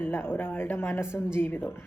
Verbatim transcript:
അല്ല ഒരാളുടെ മനസ്സും ജീവിതവും.